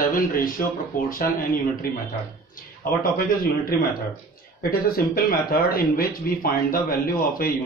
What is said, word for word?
seven ratio, proportion and unitary method. Our topic is unitary method. It is a simple method in which we find the value of a